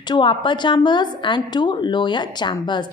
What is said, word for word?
two upper chambers and two lower chambers.